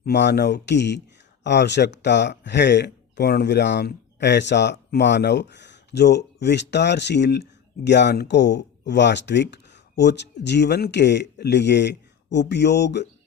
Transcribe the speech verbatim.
मानव की आवश्यकता है, पूर्ण विराम ऐसा मानव जो विस्तारशील ज्ञान को वास्तविक उच्च जीवन के लिए उपयोग